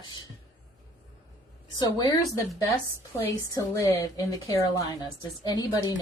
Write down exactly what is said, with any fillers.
So where's the best place to live in the Carolinas? Does anybody know?